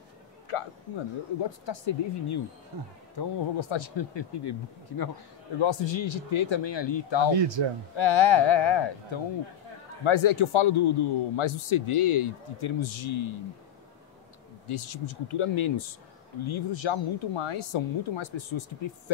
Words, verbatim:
Cara, mano, eu, eu gosto de escutar C D e vinil. Ah. Então eu vou gostar de ler e-book, não. Eu gosto de, de ter também ali e tal. A mídia. É, é, é. Então, mas é que eu falo do, do mais do C D em, em termos de desse tipo de cultura menos. Livros já muito mais, são muito mais pessoas que preferem